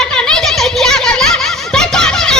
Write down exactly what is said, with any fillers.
नहीं जे कह बियाह करला त तोरा